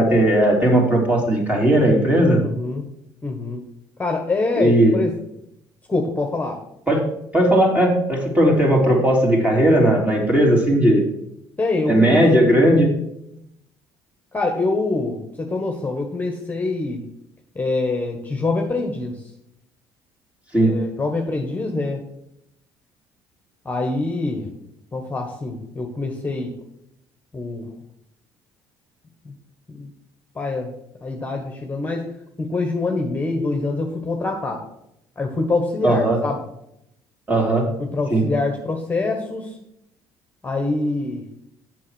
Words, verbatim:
ter, é, ter uma proposta de carreira, a empresa, Uhum, uhum. Cara, é, por e exemplo, desculpa, pode falar. pode, pode falar, é, essa pergunta tem uma proposta de carreira na, na empresa, assim, de Tem, eu é média, comecei. grande, Cara, eu, pra você ter uma noção, eu comecei é, de jovem aprendiz. É, sim, jovem aprendiz, né? Aí, vamos falar assim, eu comecei o. Pai, a idade vai chegando, mas com coisa de um ano e meio, dois anos, eu fui contratado. Aí eu fui para auxiliar, aham, sabe? aham, Fui para sim, auxiliar de processos, aí